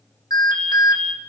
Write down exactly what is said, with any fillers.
(no speech)